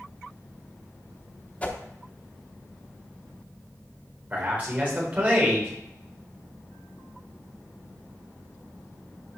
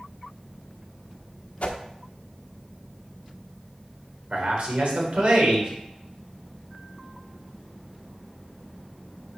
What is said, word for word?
Perhaps he has the plague.